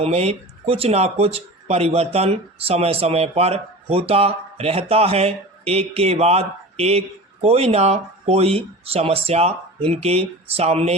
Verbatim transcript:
में कुछ ना कुछ परिवर्तन समय समय पर होता रहता है। एक के बाद एक कोई ना कोई समस्या उनके सामने